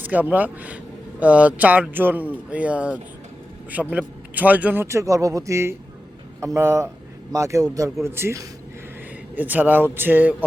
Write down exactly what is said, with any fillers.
আজকে আমরা চারজন সব মিলে ছয়জন হচ্ছে গর্ভবতী আমরা মাকে উদ্ধার করেছি। এছাড়া হচ্ছে